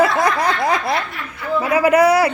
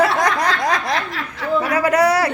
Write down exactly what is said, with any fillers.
มาเด้อมาเด้อ